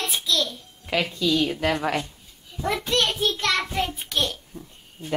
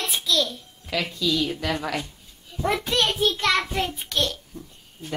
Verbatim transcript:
Какие? Давай. Вот эти карточки.